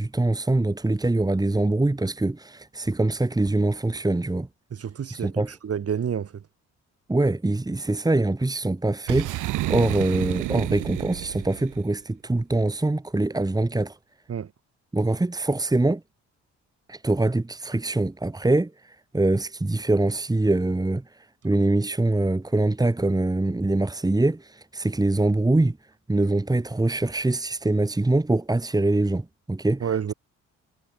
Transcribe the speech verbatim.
du temps ensemble, dans tous les cas, il y aura des embrouilles parce que c'est comme ça que les humains fonctionnent, tu vois. Et surtout Ils s'il y a sont pas. quelque chose à gagner, en fait. Ouais, ils- c'est ça, et en plus, ils sont pas faits hors, euh, hors récompense, ils sont pas faits pour rester tout le temps ensemble, collés H vingt-quatre. Hmm. Donc en fait, forcément, tu auras des petites frictions. Après, euh, ce qui différencie euh, une émission koh comme euh, les Marseillais, c'est que les embrouilles ne vont pas être recherchées systématiquement pour attirer les gens. Ok? Ouais, je vois.